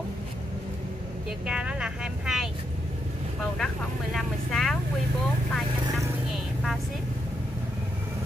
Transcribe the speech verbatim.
Chiều cao nó là hai mươi hai, bầu đất khoảng mười lăm mười sáu, quy bốn ba trăm năm mươi ngàn, bao ship.